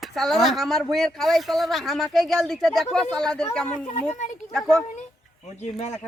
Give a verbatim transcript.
সালারা আমার বইয়ের খাওয়াই সালারা আমাকে গাল দিচ্ছে দেখো সালাদের কেমন মুখ দেখো